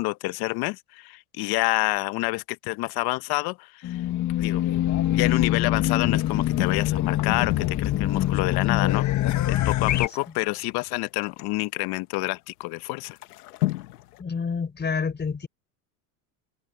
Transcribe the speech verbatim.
o tercer mes, y ya una vez que estés más avanzado, digo, ya en un nivel avanzado no es como que te vayas a marcar o que te crezca el músculo de la nada, ¿no? Es poco a poco, pero sí vas a notar un incremento drástico de fuerza. Mm, claro, te entiendo.